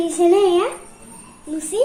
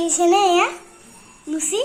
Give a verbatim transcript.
Lucy.